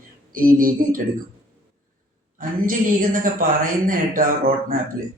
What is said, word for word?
ഈ ലീഗ് ഏറ്റെടുക്കും. അഞ്ച് ലീഗ് എന്നൊക്കെ പറയുന്ന കേട്ടോ റോഡ് മാപ്പിൽ.